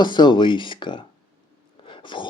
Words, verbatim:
Пасовиська.